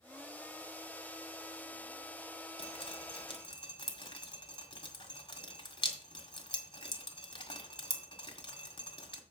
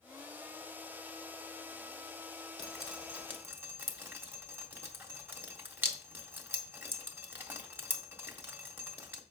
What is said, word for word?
(no speech)